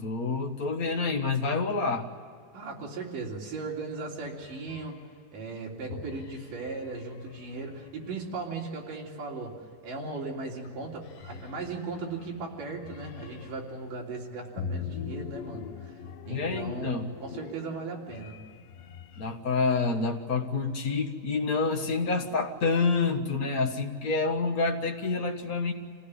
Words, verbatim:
Tô, tô vendo aí, mas vai rolar. Ah, com certeza. Se organizar certinho, é, pega um período de férias, junta o dinheiro e principalmente, que é o que a gente falou, é um rolê mais em conta, é mais em conta do que ir pra perto, né? A gente vai pra um lugar desse e gasta menos dinheiro, né, mano? É, Então, então, com certeza vale a pena. dá pra, dá pra curtir e não sem gastar tanto, né? Assim, porque é um lugar até que relativamente